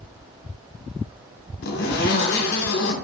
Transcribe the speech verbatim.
(no speech)